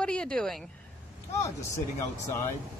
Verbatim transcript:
What are you doing? Oh, just sitting outside.